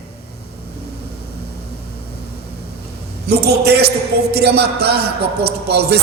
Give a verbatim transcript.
No contexto, o povo queria matar o apóstolo Paulo.